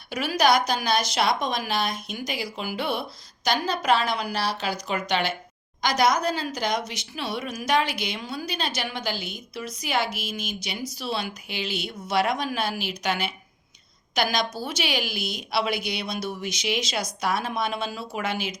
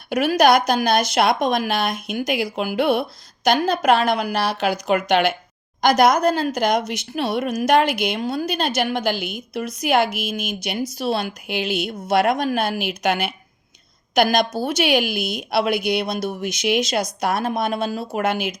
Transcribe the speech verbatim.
ವೃಂದ ತನ್ನ ಶಾಪವನ್ನ ಹಿಂತೆಗೆದುಕೊಂಡು ತನ್ನ ಪ್ರಾಣವನ್ನ ಕಳೆದುಕೊಳ್ತಾಳೆ. ಅದಾದ ನಂತರ ವಿಷ್ಣು ವೃಂದಾಳಿಗೆ ಮುಂದಿನ ಜನ್ಮದಲ್ಲಿ ತುಳಸಿಯಾಗಿ ನೀ ಜನಿಸು ಅಂತ ಹೇಳಿ ವರವನ್ನ ನೀಡ್ತಾನೆ. ತನ್ನ ಪೂಜೆಯಲ್ಲಿ ಅವಳಿಗೆ ಒಂದು ವಿಶೇಷ ಸ್ಥಾನಮಾನವನ್ನು ಕೂಡ ನೀಡ್ತಾನೆ.